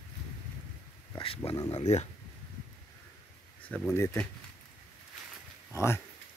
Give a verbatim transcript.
Caixa de banana ali, ó. Isso é bonito, hein? Olha.